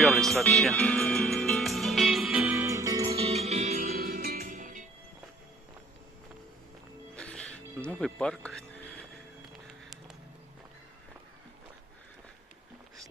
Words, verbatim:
Вообще. Новый парк.